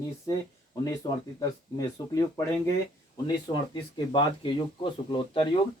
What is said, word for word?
उन्नीस से उन्नीस सौ अड़तीस तक में शुक्ल युग पढ़ेंगे। उन्नीस सौ अड़तीस के बाद के युग को शुक्लोत्तर युग,